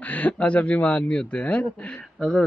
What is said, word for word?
अच्छा बीमार नहीं होते हैं। अगर